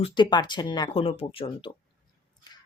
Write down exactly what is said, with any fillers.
বুঝতে পারছেন না এখনো পর্যন্ত।